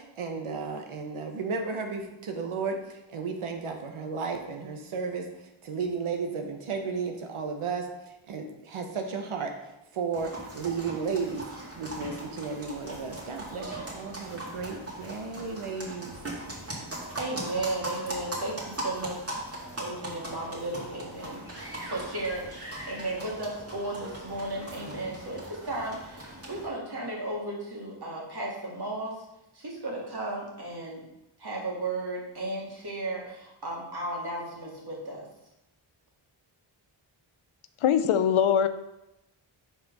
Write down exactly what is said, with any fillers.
and uh, and uh, remember her to the Lord. And we thank God for her life and her service to Leading Ladies of Integrity and to all of us, and has such a heart for leading ladies. We thank each and every one of us. God bless you all. Have a great day, ladies. Amen. Amen. Thank you so much, Amen, Mama Lily, Amen, for sharing, Amen, with us boys this morning. Amen. So at this time, we're going to turn it over to uh, Pastor Moss. She's going to come and have a word and share um, our announcements with us. Praise the Lord.